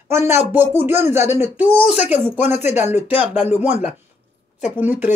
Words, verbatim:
On a beaucoup, Dieu nous a donné tout ce que vous connaissez dans le terre, dans le monde là. C'est pour nous traiter.